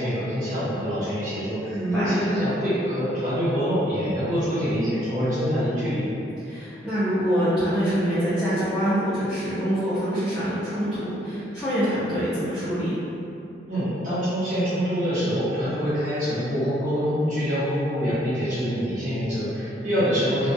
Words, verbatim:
有偏向和老师员协作，哪些分享会和团队活动也能够促进理解，从而增强凝聚力？那如果团队成员在价值观或者是工作方式上有冲突，创业团队怎么处理？嗯，当出现冲突的时候，团队会开诚布公沟通，聚焦共同目标，并且制定底线原则。必要的时候，